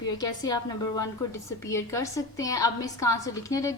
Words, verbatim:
तो ये कैसे आप नंबर वन को डिसअपीयर कर सकते हैं। अब मैं इसका आंसर लिखने लगी